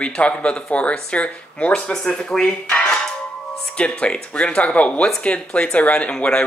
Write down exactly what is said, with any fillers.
We're talking about the Forester, more specifically, skid plates. We're going to talk about what skid plates I run and what I